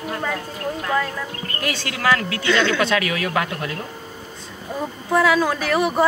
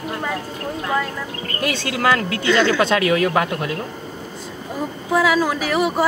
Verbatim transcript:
मान्छे कोही भएनन्। केही श्रीमान बितिसके पछाडि हो यो बाटो खोलेको? परान हुँदै हो।